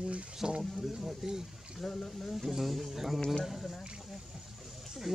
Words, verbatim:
sò. Lớn lớn lớn.